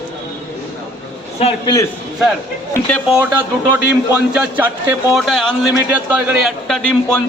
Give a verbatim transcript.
Sir please sir, তিনটে পরোটা, দুটো ডিম পঞ্চাশ, চারটে পরোটায় আনলিমিটেড তরকারি, একটা ডিম পঞ্চাশ।